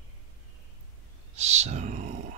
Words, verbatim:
So